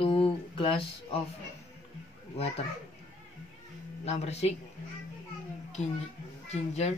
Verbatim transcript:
two glass of water. Number six, ginger